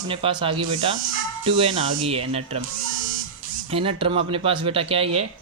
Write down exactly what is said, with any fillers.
अपने पास आ गई बेटा टू एन आ गई है एनाट्रम। एनाट्रम अपने पास बेटा क्या है, ये